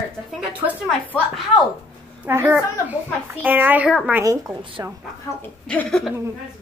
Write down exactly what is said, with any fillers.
I think I twisted my foot. How? I hurt something to both my feet. And I hurt my ankle, so. Not helping.